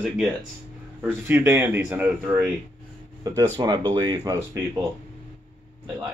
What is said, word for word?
as it gets. There's a few dandies in oh three, but this one I believe most people, they like.